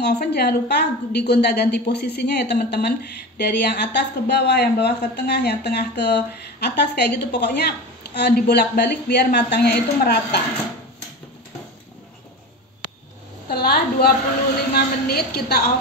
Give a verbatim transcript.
Oven jangan lupa digonta-ganti posisinya ya teman-teman, dari yang atas ke bawah, yang bawah ke tengah, yang tengah ke atas, kayak gitu. Pokoknya e, dibolak-balik biar matangnya itu merata. Setelah dua puluh lima menit kita